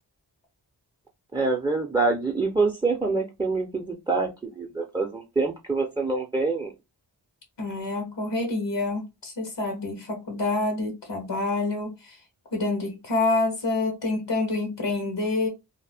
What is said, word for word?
É verdade. E você, quando é que vem me visitar, querida? Faz um tempo que você não vem. É a correria, você sabe, faculdade, trabalho, cuidando de casa, tentando empreender.